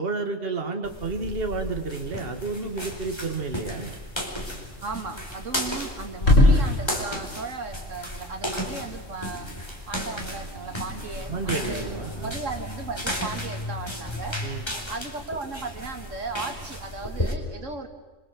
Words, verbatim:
சோழர்கள் ஆண்ட பகுதியிலேயே வாழ்ந்திருக்கிறீங்களே, அது ஒன்றும் மிகப்பெரிய பெருமை இல்லையா? ஆமாம், அதுவும் அந்த மதுரை ஆண்ட சோழ அந்த மதுரை வந்து ஆண்டவங்க இருக்காங்களா, பாண்டியர் மதுரையில் வந்து பார்த்து பாண்டியர் தான் ஆடினாங்க. அதுக்கப்புறம் வந்து பார்த்தீங்கன்னா அந்த ஆட்சி, அதாவது ஏதோ ஒரு